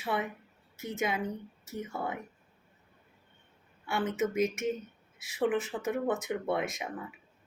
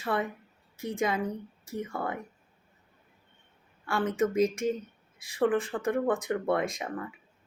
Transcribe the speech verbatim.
হয় কি জানি কি হয়। আমি তো বেটে ষোলো সতেরো বছর বয়স আমার।